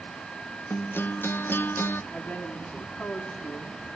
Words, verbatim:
Again, we should course you